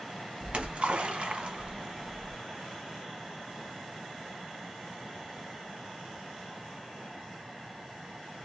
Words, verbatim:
(no speech)